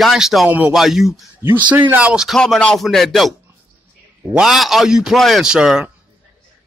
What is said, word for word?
gangster on me while you you seen I was coming off in that dope. Why are you playing, sir?